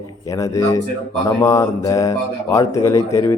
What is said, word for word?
எனது மனமார்ந்த வாழ்த்துக்களை தெரிவித்து